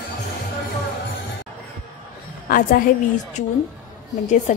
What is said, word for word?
आज आहे वीस जून, म्हणजे